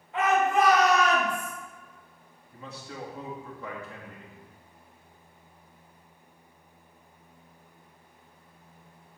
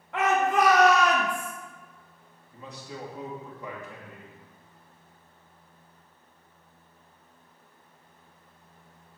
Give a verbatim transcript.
Advance! You must still hope, replied Kennedy.